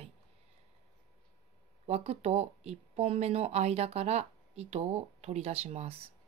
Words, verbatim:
枠といっぽんめの間から糸を取り出します。